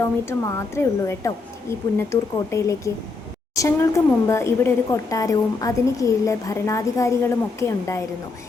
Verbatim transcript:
Kilometre മാത്രമേ ഉള്ളൂ കേട്ടോ ഈ പുന്നത്തൂർ കോട്ടയിലേക്ക്. വർഷങ്ങൾക്ക് മുമ്പ് ഇവിടെ ഒരു കൊട്ടാരവും അതിന് കീഴിൽ ഭരണാധികാരികളും ഒക്കെ ഉണ്ടായിരുന്നു.